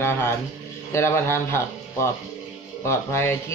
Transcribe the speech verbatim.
อาหารจะรับประทานผักปลอดปลอดภัยที่